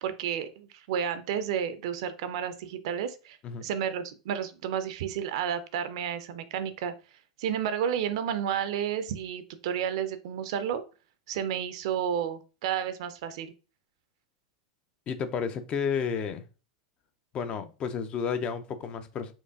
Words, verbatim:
porque fue antes de, de usar cámaras digitales, Ujú. se me, res- me resultó más difícil adaptarme a esa mecánica. Sin embargo, leyendo manuales y tutoriales de cómo usarlo, se me hizo cada vez más fácil. ¿Y te parece que, bueno, pues es duda ya un poco más personal?